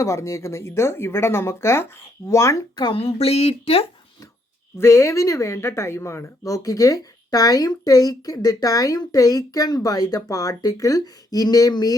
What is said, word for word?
പറഞ്ഞേക്കുന്നത്. ഇത് ഇവിടെ നമുക്ക് വൺ കംപ്ലീറ്റ് വേവിന് വേണ്ട ടൈമാണ്. നോക്കിക്കേ, time take the time taken by the particle in A